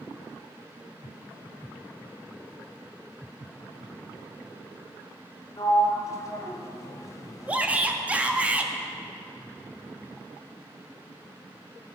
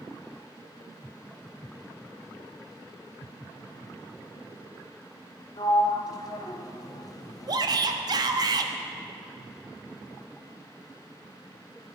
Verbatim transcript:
(no speech)